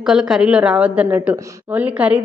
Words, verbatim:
ముక్కలు కర్రీలో రావద్దన్నట్టు. Only curry